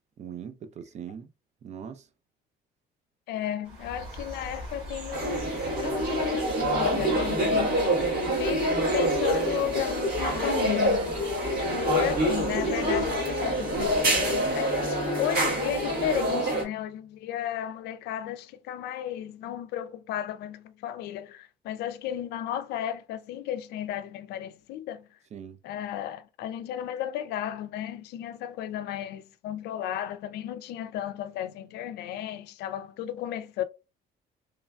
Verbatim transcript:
Um ímpeto, assim. Nossa. É, eu acho que na época tem muita gente na verdade, hoje em dia é diferente, né? Hoje em dia a molecada acho que tá mais não preocupada muito com família. Mas acho que na nossa época, assim, que a gente tem idade bem parecida, Sim. Uh, a gente era mais apegado, né? Tinha essa coisa mais controlada, também não tinha tanto acesso à internet, estava tudo começando.